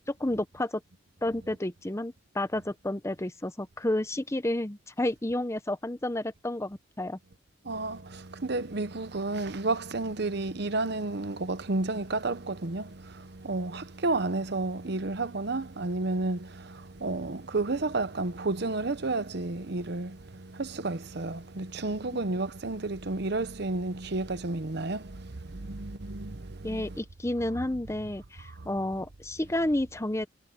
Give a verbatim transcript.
조금 높아졌던 때도 있지만 낮아졌던 때도 있어서 그 시기를 잘 이용해서 환전을 했던 것 같아요. 아, 근데 미국은 유학생들이 일하는 거가 굉장히 까다롭거든요. 어, 학교 안에서 일을 하거나 아니면은 어, 그 회사가 약간 보증을 해줘야지 일을 할 수가 있어요. 근데 중국은 유학생들이 좀 일할 수 있는 기회가 좀 있나요? 예, 있기는 한데, 어, 시간이 정해